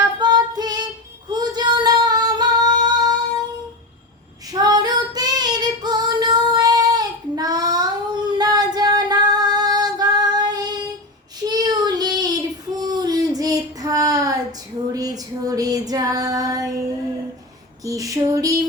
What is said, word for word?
পথে খুঁজো না আমায়, শরতের কোনো এক নাম না জানা গায়ে, শিউলির ফুল যেথা ঝরে ঝরে যায়, কিশোরী